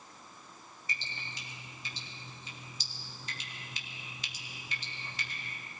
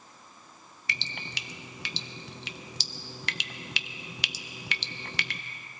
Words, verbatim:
(no speech)